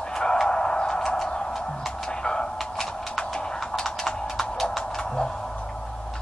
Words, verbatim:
(no speech)